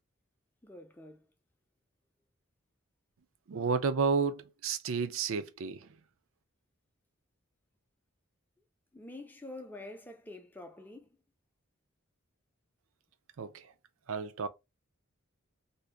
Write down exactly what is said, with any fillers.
Good, good. What about stage safety? Make sure wires are taped properly. Okay, I'll talk.